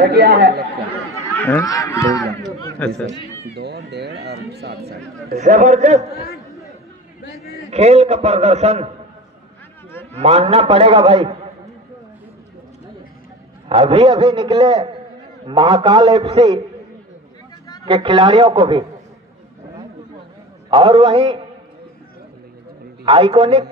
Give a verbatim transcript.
क्या है? अच्छा दो डेढ़ और साठ साठ। जबरदस्त खेल का प्रदर्शन मानना पड़ेगा भाई। अभी अभी निकले महाकाल एफसी के खिलाड़ियों को भी, और वहीं आइकॉनिक